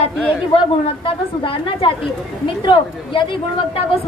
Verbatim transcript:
है कि वह गुणवत्ता को सुधारना चाहती है। मित्रों, यदि गुणवत्ता को